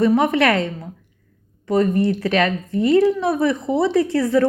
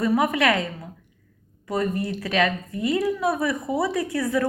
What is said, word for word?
Вимовляємо. Повітря вільно виходить із